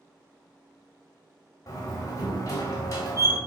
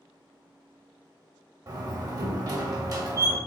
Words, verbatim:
(no speech)